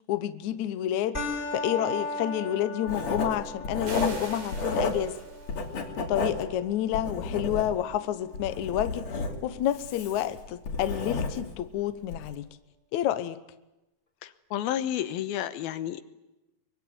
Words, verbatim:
وبتجيبي الولاد، فإيه رأيِك خلّي الولاد يوم الجمعة عشان أنا يوم الجمعة هاكون أجازة. طريقة جميلة وحلوة وحفظت ماء الوجه، وفي نفس الوقت قللتِ الضغوط من عليكِ. إيه رأيِك؟ والله هي يعني